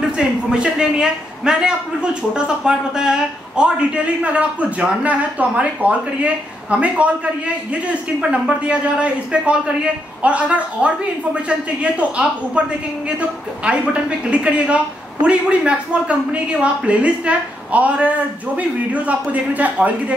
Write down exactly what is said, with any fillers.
से इन्फॉर्मेशन लेनी है। मैंने आपको बिल्कुल छोटा सा पार्ट बताया है और डिटेलिंग में अगर आपको जानना है तो हमारे कॉल करिए, हमें कॉल करिए, ये जो स्क्रीन पर नंबर दिया जा रहा है इस पे कॉल करिए। और अगर और भी इंफॉर्मेशन चाहिए तो आप ऊपर देखेंगे तो आई बटन पे क्लिक करिएगा, पूरी पूरी मैक्समॉल कंपनी की वहाँ प्लेलिस्ट है और जो भी वीडियोस आपको देखने चाहे ऑयल की